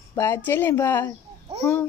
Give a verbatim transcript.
Ba, चलें बाहर। हाँ।